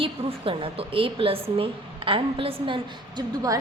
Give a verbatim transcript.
ये प्रूफ करना, तो ए प्लस में एन प्लस में एन, जब दोबारा